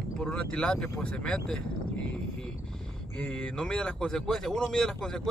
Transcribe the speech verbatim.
por una tilapia, pues se mete y, y, y no mide las consecuencias. Uno mide las consecuencias.